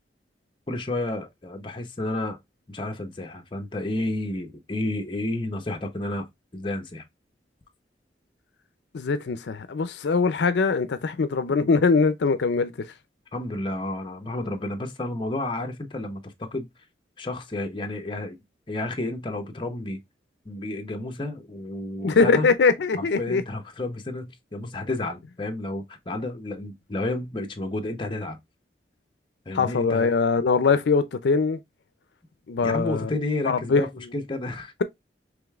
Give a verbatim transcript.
كل شويه بحس ان انا مش عارف انساها. فانت ايه ايه ايه نصيحتك ان انا ازاي انساها؟ ازاي تنساها؟ بص، اول حاجه انت تحمد ربنا ان انت ما كملتش. الحمد لله. اه انا بحمد ربنا، بس انا الموضوع عارف انت لما تفتقد شخص يعني يعني يعني يا اخي انت لو بتربي جاموسه وسنه، عارفين انت لو بتربي سنه جاموسه هتزعل، فاهم؟ لو لو عندك لو هي ما بقتش موجوده انت هتزعل، فاهمني حصل. انت. انا والله في قطتين ب... يا عم وسطين ايه؟ ركز بقى في بربيهم. مشكلتي انا.